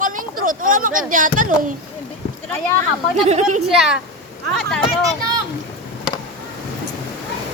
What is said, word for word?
Kaming truth, wala mo kanya tanong. Kaya kapag nag-truth siya, matanong.